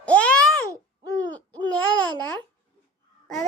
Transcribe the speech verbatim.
నేనేనా